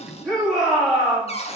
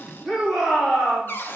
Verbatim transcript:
Two